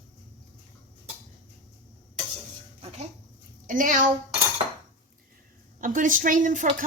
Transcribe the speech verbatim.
Okay, and now I'm going to strain them for a couple